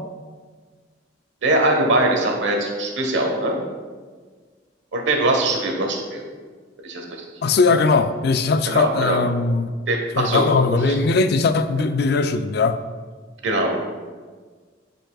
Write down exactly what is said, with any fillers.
Der allgemein, ich sag mal jetzt, du studierst ja auch, ne? Und nee, du hast studiert, du hast studiert. Wenn ich das richtig. Ach so, ja, genau. Ich habe gerade Ja, ja. ähm, Der, ich ach hab so, noch überlegen. Nee, richtig, ich habe B W L studiert, ja. genau.